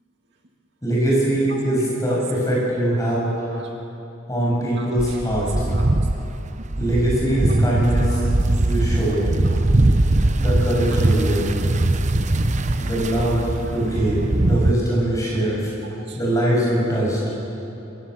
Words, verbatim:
Legacy is the effect you have on people's hearts. Legacy is kindness you showed, the courage you lived, the love you gave, the wisdom you shared, the lives you touched.